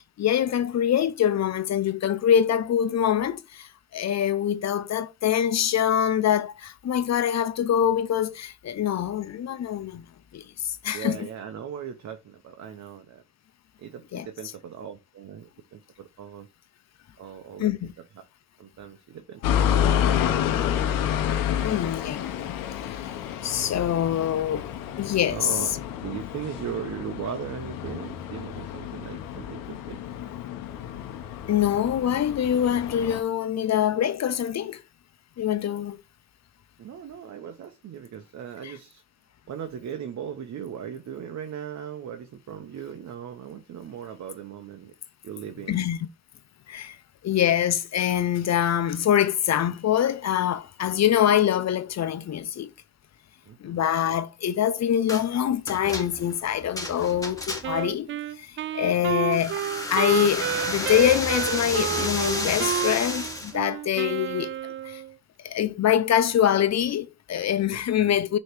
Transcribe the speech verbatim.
Yeah, you can create your moments and you can create a good moment uh, without that tension that, oh my god, I have to go because no, no, no, no, no, please. Yeah, yeah, I know what you're talking about. I know that it dep- it depends Yes. about us. Yeah, it depends about us. All, all the things that happen. Sometimes it depends about us. Okay. So, So, yes. did you finish your your water and food? Do you need something like something to drink? No, why do you want? Do you need a break or something? You want to? No, no. I was asking you because uh, I just wanted to get involved with you. What are you doing right now? What is in front of you? You know, I want to know more about the moment you live in. Yes, and um, for example, uh, as you know, I love electronic music, Hmm. but it has been long time since I don't go to party. Uh, I the day I met my my best friend, that day, uh, by casuality, uh, met with